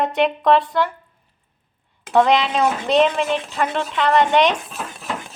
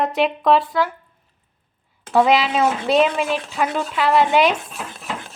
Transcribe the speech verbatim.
Check કરશું. હવે આને હું બે મિનિટ ઠંડુ થવા દઈશ.